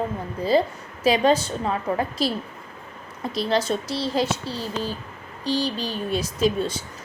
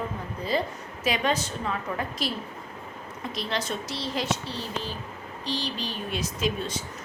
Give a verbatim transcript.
வந்து தெபஸ் நாட்டோட கிங். ஓகேங்களா. ஸோ டிஹெச்இவி இபியூஎஸ் தெபூஸ்